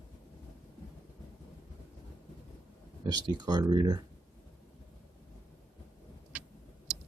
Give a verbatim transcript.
S D card reader.